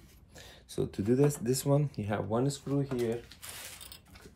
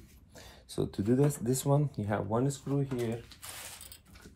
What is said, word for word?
So to do this, this one, you have one screw here,